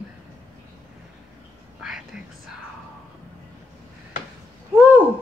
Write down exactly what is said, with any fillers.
I think so. Woo!